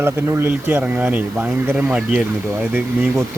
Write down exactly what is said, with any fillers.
വെള്ളത്തിൻ്റെ ഉള്ളിലേക്ക് ഇറങ്ങാനേ ഭയങ്കര മടിയായിരുന്നു കേട്ടോ. അതായത് മീൻ കൊത്തും